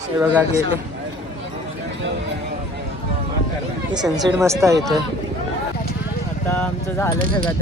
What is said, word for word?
हे बघा गेले. सनसेट मस्त आहे इथे. आता आमचं झालं सगळं.